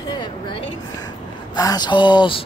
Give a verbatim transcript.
Right? Assholes.